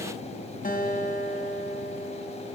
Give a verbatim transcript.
(no speech)